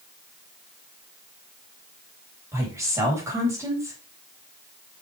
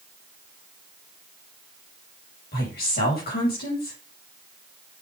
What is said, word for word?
By yourself, Constance?